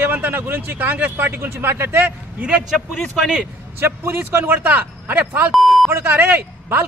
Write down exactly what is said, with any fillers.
రేవంత్ అన్న గురించి కాంగ్రెస్ పార్టీ గురించి మాట్లాడితే ఇదే చెప్పు తీసుకొని చెప్పు తీసుకొని కొడతా. అరే ఫాల్ కొడతా. అరే బాల్